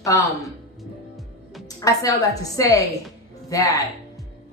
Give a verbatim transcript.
Um, I say all that to say that